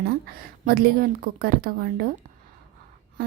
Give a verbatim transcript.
ಮೊದಲಿಗೆ ಒಂದು ಕುಕ್ಕರ್ ತಗೊಂಡು